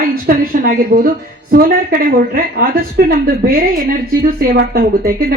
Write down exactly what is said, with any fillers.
Installation ಆಗಿರ್ಬೋದು, solar ಕಡೆ ಹೊರಟ್ರೆ ಆದಷ್ಟು ನಮ್ದು ಬೇರೆ ಎನರ್ಜಿದು ಸೇವ್ ಆಗ್ತಾ ಹೋಗುತ್ತೆ. ಯಾಕೆಂದ್ರೆ